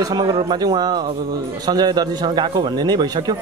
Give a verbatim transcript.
समग्र रूपमा चाहिँ उहाँ सञ्जय दर्जीसँग गएको भन्ने नै भइसक्यो।